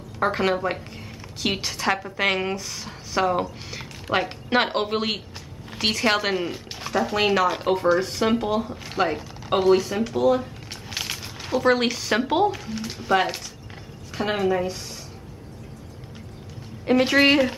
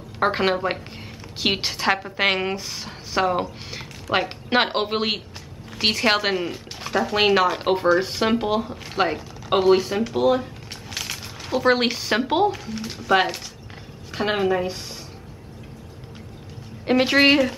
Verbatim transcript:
are kind of like cute type of things. So like not overly detailed and definitely not over simple, like overly simple, overly simple, but it's kind of nice imagery.